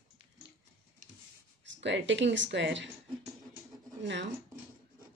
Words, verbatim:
square, taking square. Now